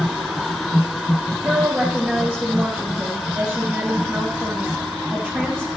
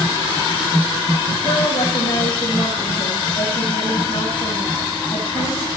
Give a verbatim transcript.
So what annoys you most is personally how can a trend